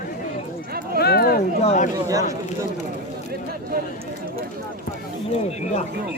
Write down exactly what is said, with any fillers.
Oh, ya, ya.